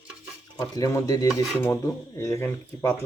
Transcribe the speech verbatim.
পাতিলের মধ্যে দিয়ে দিয়েছি মধু। এই দেখেন কি পাতলা